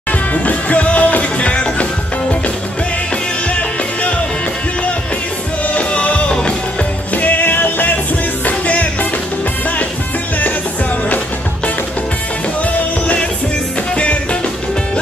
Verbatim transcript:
We go again. Baby, let me know you love me so. Yeah, let's race again, like we did last summer. Oh, let's race again.